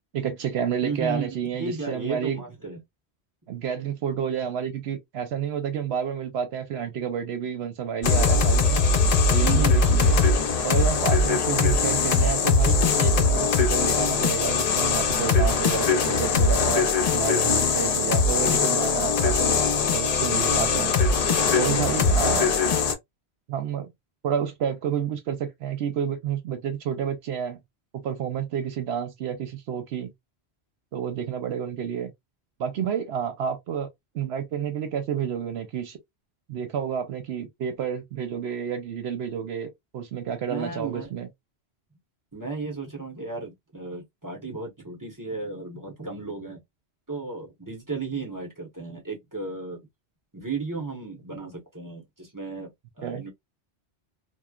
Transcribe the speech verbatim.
एक अच्छे कैमरे हम्म लेके आने हम्म, चाहिए ठीक जिससे है, ये तो हमारी मस्त है। गैदरिंग फोटो हो जाए हमारी, क्योंकि ऐसा नहीं होता कि हम बार बार मिल पाते हैं, फिर आंटी का बर्थडे भी वन वाइली आ रहा है साल में, तो ये भी देख लेंगे। और अगर हम पार्टनर को गिफ्ट सेंड करना है तो भाई तुम देख सकते हो, उसको कोई दिखाना पड़ेगा कि भाई मैं आपको प्रदान कर रहा हूँ, तो देख लेगा यार तुम्हारे गिफ्ट में या फिर अगर कोई नया आता है तो उसको नहीं दिखाते हैं। और भाई आ, हम थोड़ा उस टाइप का कुछ कुछ कर सकते हैं कि कोई बच- बच्चे छोटे बच्चे हैं, वो परफॉर्मेंस दे किसी डांस की या किसी शो की, तो वो देखना पड़ेगा उनके लिए। बाकी भाई आ, आप इनवाइट करने के लिए कैसे भेजोगे उन्हें कि श- देखा होगा आपने कि पेपर भेजोगे या डिजिटल भेजोगे, और उसमें क्या क्या डालना मैं चाहोगे मैं उसमें? मैं ये सोच रहा हूँ कि यार पार्टी बहुत छोटी सी है और बहुत कम लोग हैं, तो डिजिटली ही इनवाइट करते हैं। एक वीडियो हम बना सकते हैं जिसमें क्या है?